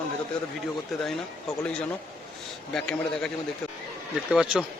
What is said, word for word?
ভেতর থেকে তো ভিডিও করতে দেয় না, সকলেই জানো। ব্যাক ক্যামেরা দেখাচ্ছি, দেখতে দেখতে পাচ্ছ